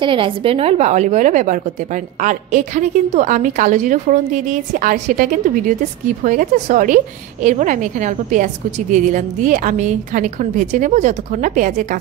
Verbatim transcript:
তাহলে rice bran oil বা olive অয়েলও ব্যবহার করতে পারেন। আর এখানে কিন্তু আমি কালো জিরে ফোড়ন দিয়ে দিয়েছি, আর সেটা কিন্তু ভিডিওতে স্কিপ হয়ে গেছে, সরি। এরপর আমি এখানে অল্প পেঁয়াজ কুচি দিয়ে দিলাম, দিয়ে আমি খানিকক্ষণ ভেজে নেব যতক্ষণ না পেঁয়াজের